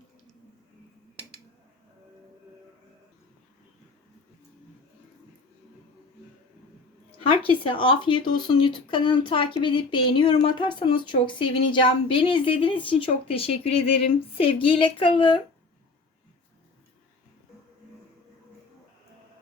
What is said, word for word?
Herkese afiyet olsun. YouTube kanalımı takip edip beğeni yorum atarsanız çok sevineceğim. Beni izlediğiniz için çok teşekkür ederim. Sevgiyle kalın.